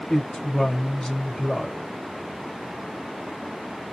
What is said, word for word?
It runs in blood.